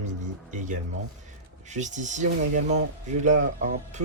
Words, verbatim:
midi également. Juste ici, on a également vu là un peu